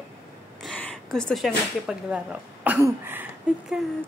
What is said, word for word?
Gusto siyang makipaglaro. My God.